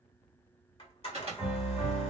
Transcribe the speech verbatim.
(no speech)